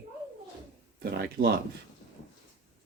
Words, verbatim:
that I love.